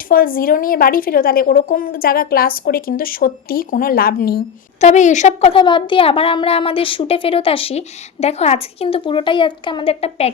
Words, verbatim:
ফল zero নিয়ে বাড়ি ফেরো, তাহলে ওরকম জায়গা ক্লাস করে কিন্তু সত্যিই কোনো লাভ নেই। তবে এসব কথা বাদ দিয়ে আবার আমরা আমাদের শ্যুটে ফেরত আসি। দেখো আজকে কিন্তু পুরোটাই আজকে আমাদের একটা প্যাক